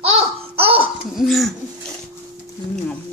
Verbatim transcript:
Oh! Oh!